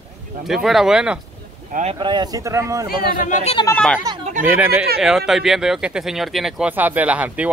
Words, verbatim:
Si fuera bueno. A ver, Prayacito Ramón, sí, vamos a Ramón, ¿qué nos vamos a matar? Miren, yo estoy viendo yo que este señor tiene cosas de las antiguas.